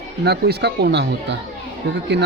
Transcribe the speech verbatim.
ना कोई इसका कोना होता, क्योंकि